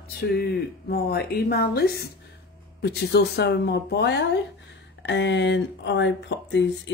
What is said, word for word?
to my email list, which is also in my bio, and I pop these